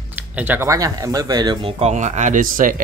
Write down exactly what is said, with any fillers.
Em chào các bác nha, em mới về được một con a đê xê